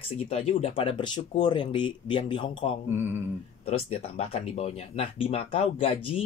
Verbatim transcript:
segitu aja udah pada bersyukur yang di yang di Hong Kong. Hmm. Terus dia tambahkan di bawahnya. Nah, di Makau gaji